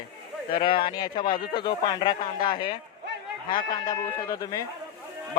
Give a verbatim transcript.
तर आणि याच्या बाजूचा जो पांढरा कांदा आहे, हा कांदा बघू शकता तुम्ही